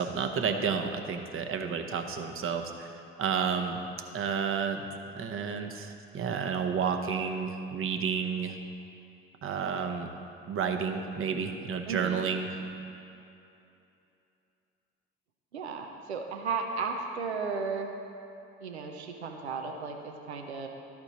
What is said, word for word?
Not that I don't. I think that everybody talks to themselves. Um, uh, and yeah, you know, walking, reading, um, writing, maybe, you know, Mhm. journaling. Yeah. So ha- after, you know, she comes out of like this kind of